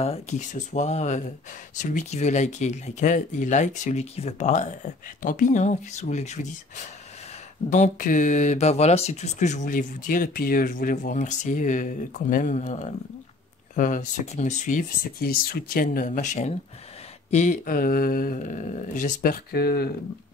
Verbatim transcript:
qui que ce soit, euh, celui qui veut liker, il like, il like, celui qui veut pas, euh, bah, tant pis, hein, qu'est-ce que vous voulez que je vous dise. Donc, euh, bah voilà, c'est tout ce que je voulais vous dire, et puis euh, je voulais vous remercier euh, quand même, euh, euh, ceux qui me suivent, ceux qui soutiennent ma chaîne, et euh, j'espère que